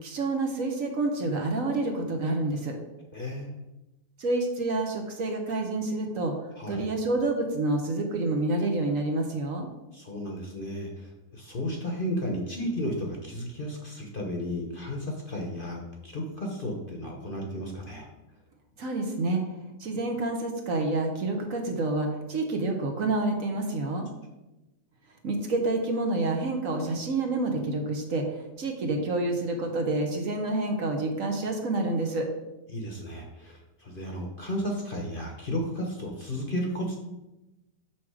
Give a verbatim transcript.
希少な水生昆虫が現れることがあるんです。え水質や食性が改善すると、鳥やはい。小動物の巣作りも見られるようになりますよ。そうなんですね。そうした変化に地域の人が気づきやすくするために、観察会や記録活動っていうのは行われていますかね。そうですね。自然観察会や記録活動は地域でよく行われていますよ。見つけた生き物や変化を写真やメモで記録して、地域で共有することで自然の変化を実感しやすくなるんです。いいですね。それであの、観察会や記録活動を続けるコツ